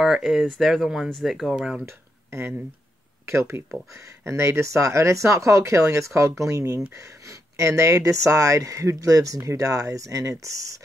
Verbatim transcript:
is they're the ones that go around and kill people. And they decide, and it's not called killing, it's called gleaning. And they decide who lives and who dies. And it's